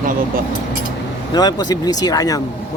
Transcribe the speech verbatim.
Nababa. Ano kayo posibleng sira niya?